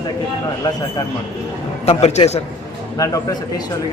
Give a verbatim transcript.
ಎಲ್ಲ ಸಹಕಾರ ಮಾಡ್ತೀವಿ. ತಮ್ಮ ಪರಿಚಯ ಸರ್? ನಾನು ಡಾಕ್ಟರ್ ಸತೀಶ್